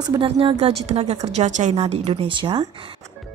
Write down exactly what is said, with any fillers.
Sebenarnya gaji tenaga kerja China di Indonesia